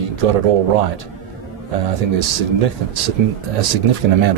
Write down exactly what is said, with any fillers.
got it all right. Uh, I think there's significant, a significant amount